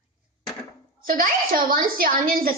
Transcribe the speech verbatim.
So guys, uh, once the onions are